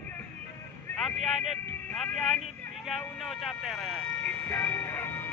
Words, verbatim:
Happy Anip, Happy Anip, tiga uno chapter.